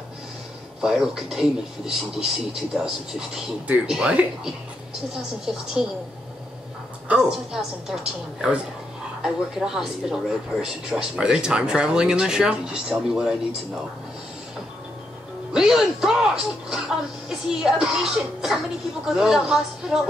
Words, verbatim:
Viral containment for the C D C twenty fifteen. Dude, what? twenty fifteen. Oh. twenty thirteen. I was. I work at a hospital. Yeah, you're the right person. Trust me. Are they time traveling in this show? Just tell me what I need to know. Leland Frost! Um, is he a patient? So many people go no. to the hospital.